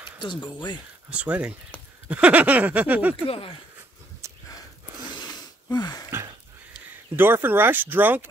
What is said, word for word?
It doesn't go away. I'm sweating. Oh, God. Endorphin rush, drunk,